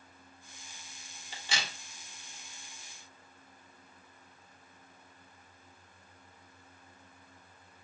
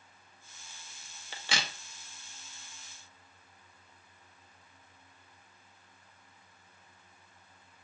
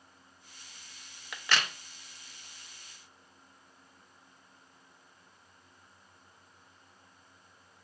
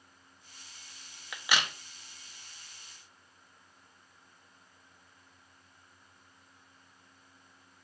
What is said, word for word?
(no speech)